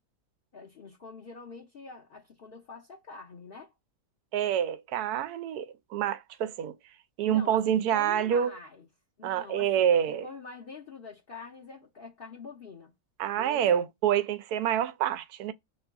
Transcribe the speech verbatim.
Eles, eles comem geralmente, aqui quando eu faço é carne, né? É, carne, tipo assim, e um não, pãozinho de alho. Mais. Não, ah, é... come mais dentro das carnes é, é carne bovina. Ah, é, o boi tem que ser a maior parte, né?